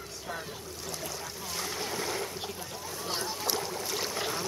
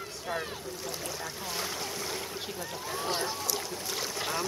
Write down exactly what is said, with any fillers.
start going back home. She doesn't work. Um,